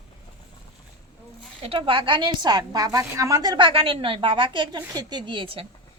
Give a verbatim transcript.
এটা বাগানের শাক, বাবা আমাদের বাগানের নয়, বাবাকে একজন খেতে দিয়েছেন।